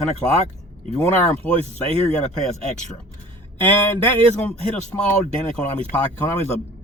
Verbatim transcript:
ten o'clock. If you want our employees to stay here, you got to pay us extra. And that is going to hit a small dent in Konami's pocket. Konami's a